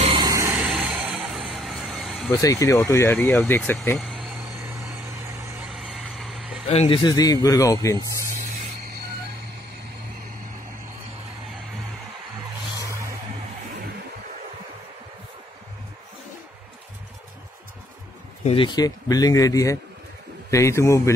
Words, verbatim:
बसई के लिए ऑटो जा रही है, आप देख सकते हैं। And this is the Gurgaon Green's. ये देखिए बिल्डिंग रेडी है, रेडी टू मूव।